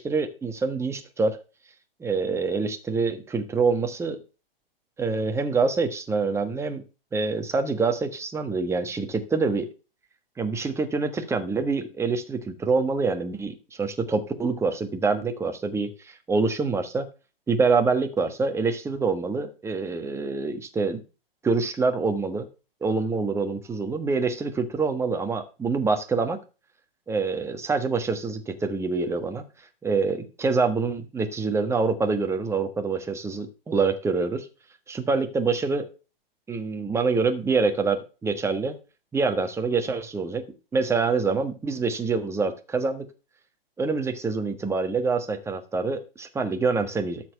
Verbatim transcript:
Eleştiri insanı dinç tutar. Eee, eleştiri kültürü olması, eee, hem Galatasaray açısından önemli hem, eee, sadece Galatasaray açısından da değil, yani şirkette de bir ya bir şirket yönetirken bile bir eleştiri kültürü olmalı yani. Bir sonuçta topluluk varsa, bir dernek varsa, bir oluşum varsa, bir beraberlik varsa eleştiri de olmalı. Eee, işte görüşler olmalı. Olumlu olur, olumsuz olur. Bir eleştiri kültürü olmalı ama bunu baskılamak eee, sadece başarısızlık getirir gibi geliyor bana. Eee, keza bunun neticelerini Avrupa'da görüyoruz. Avrupa'da başarısızlık olarak görüyoruz. Süper Lig'de başarı ım, bana göre bir yere kadar geçerli. Bir yerden sonra geçersiz olacak. Mesela ne zaman biz beşinci yıldızı artık kazandık. Önümüzdeki sezon itibariyle Galatasaray taraftarı Süper Lig'i önemsemeyecek.